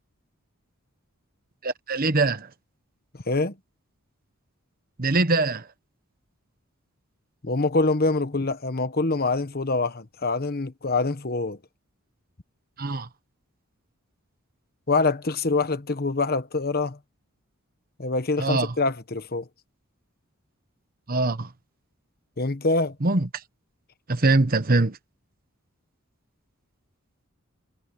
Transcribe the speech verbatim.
ده, ده ليه ده؟ ايه؟ ده ليه ده؟ وهم كلهم بيعملوا كل ما كلهم قاعدين في اوضه واحد، قاعدين قاعدين في اوضه. اه. واحده بتغسل، واحده بتكتب، واحده بتقرا. يبقى كده خمسه اه. بتلعب في التليفون. اه. فهمت؟ ممكن. فهمت فهمت.